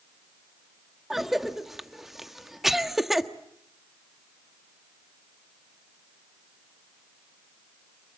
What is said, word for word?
(no speech)